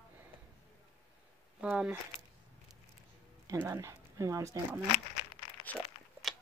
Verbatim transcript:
Um, and then my mom's name on there. So,